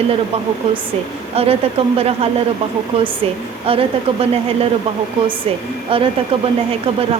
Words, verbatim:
Helero bajo kose, arataka barahalero bajo kose, arataka banahelero bajo kose, arataka banaheka bara